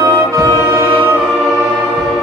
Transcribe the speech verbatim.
(no speech)